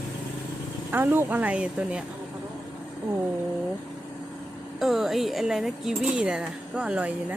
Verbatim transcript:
เอาลูกอะไรตัวเนี้ยโอ้เออไออะไรนะกีวีเนี่ยนะก็อร่อยอยู่นะ